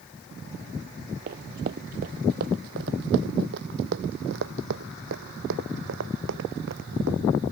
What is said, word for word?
(no speech)